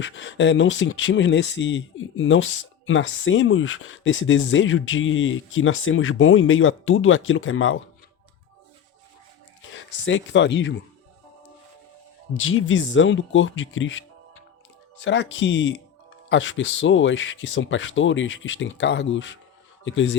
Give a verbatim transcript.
é, não sentimos nesse... não nascemos nesse desejo de que nascemos bom em meio a tudo aquilo que é mal. Sectarismo. Divisão do corpo de Cristo. Será que as pessoas que são pastores, que têm cargos eclesiásticos,